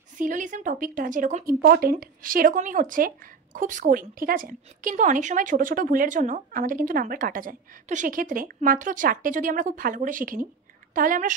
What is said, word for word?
Syllogism টপিকটা যেরকম important সেরকমই হচ্ছে খুব স্কোরিং, ঠিক আছে। কিন্তু অনেক সময় ছোট ছোট ভুলের জন্য আমাদের কিন্তু নাম্বার কাটা যায়। তো সেক্ষেত্রে মাত্র চারটে যদি আমরা খুব ভালো করে শিখে নিই তাহলে আমরা